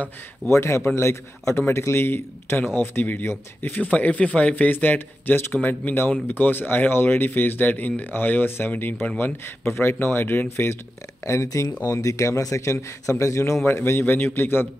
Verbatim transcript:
what happened, like automatically turn off the video. If you if you face that, just comment me down, because I already faced that in iOS seventeen point one, but right now I didn't face anything on the camera section. Sometimes, you know, when you when you click on